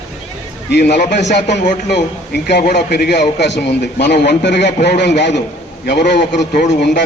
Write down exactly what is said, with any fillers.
ఈ నలభై శాతం ఓట్లు ఇంకా కూడా పెరిగే అవకాశం ఉంది. మనం ఒంటరిగా పోవడం కాదు, ఎవరో ఒకరు తోడు ఉండాలి.